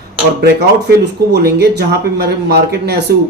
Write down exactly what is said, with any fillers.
और breakout fail उसको बोलेंगे जहां पे मेरे मार्केट ने ऐसे